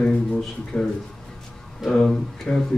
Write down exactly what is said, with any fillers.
What she carries. Um, Kathy